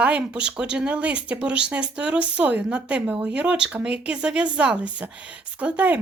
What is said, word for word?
Збираємо пошкоджене листя борошнистою росою над тими огірочками, які зав'язалися. Складаємо